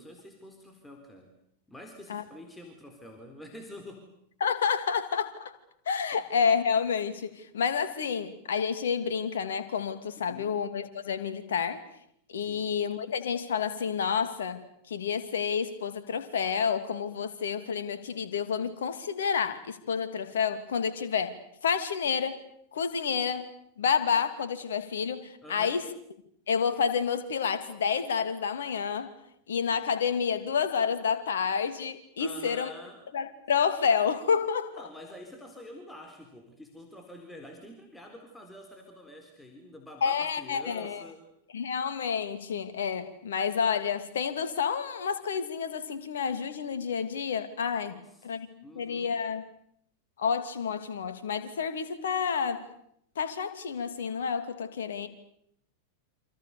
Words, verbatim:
sonho é ser exposto ao troféu, cara. Mais especificamente amo o troféu, né? Mas eu... É, realmente. Mas assim, a gente brinca, né? Como tu sabe, o meu esposo é militar. Sim. E muita gente fala assim, nossa, queria ser esposa troféu, como você. Eu falei, meu querido, eu vou me considerar esposa troféu quando eu tiver faxineira, cozinheira, babá, quando eu tiver filho. Aí Aham. sim, eu vou fazer meus pilates dez horas da manhã, ir na academia duas horas da tarde e ser uma Aham. esposa troféu. Não, mas aí você tá sonhando baixo, pô, porque esposa do troféu de verdade tem empregada pra fazer as tarefas domésticas ainda, babá pras crianças. É, realmente, é. Mas olha, tendo só um- umas coisinhas assim que me ajudem no dia a dia, ai, pra Nossa. mim Uhum. seria ótimo, ótimo, ótimo. Mas o serviço tá, tá chatinho, assim, não é o que eu tô querendo.